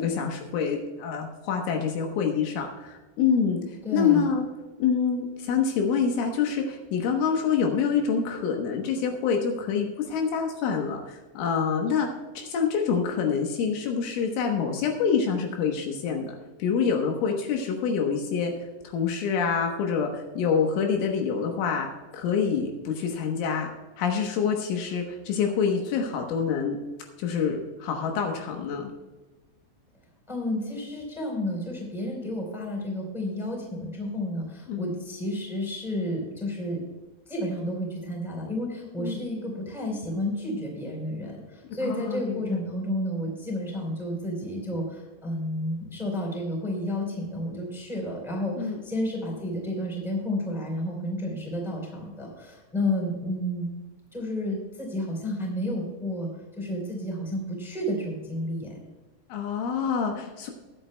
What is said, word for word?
一个小时会呃花在这些会议上。嗯，那么嗯，想请问一下，就是你刚刚说有没有一种可能，这些会就可以不参加算了？呃，那像这种可能性，是不是在某些会议上是可以实现的？比如有人会确实会有一些同事啊，或者有合理的理由的话，可以不去参加，还是说其实这些会议最好都能就是好好到场呢？嗯，其实是这样的，就是别人给我发了这个会议邀请了之后呢，我嗯其实是就是基本上都会去参加的，因为我是嗯，一个不太喜欢拒绝别人的人，所以在这个过程当中呢，我基本上就自己就嗯受到这个会议邀请呢，我就去了，然后嗯先是把自己的这段时间空出来，然后很准时的到场的。那嗯，就是自己好像还没有过，就是自己好像不去的这种经历哎。哦，